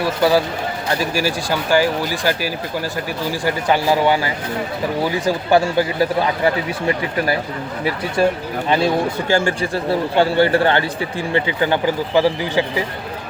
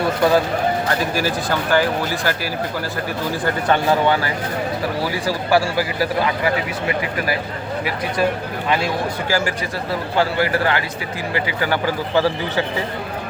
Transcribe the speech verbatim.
उत्पादन अधिक देण्याची क्षमता आहे. ओलीसाठी आणि पिकवण्यासाठी दोन्हीसाठी चालणारं वाहन आहे. तर ओलीचं उत्पादन बघितलं तर अकरा ते वीस मेट्रिक टन आहे. मिरचीचं आणि सुक्या मिरचीचं जर उत्पादन बघितलं तर अडीच ते तीन मेट्रिक टनापर्यंत उत्पादन देऊ शकते.